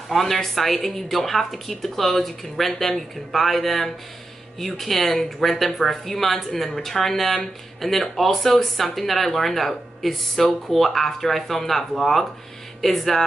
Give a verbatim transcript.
on their site, and you don't have to keep the clothes. You can rent them, you can buy them, you can rent them for a few months and then return them. And then also something that I learned that is so cool after I filmed that vlog is that